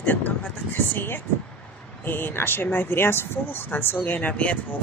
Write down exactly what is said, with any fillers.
Dan kan wat ek gesê het. En as jy my video's volg, dan sal jy nou weet waar